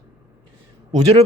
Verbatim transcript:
우주를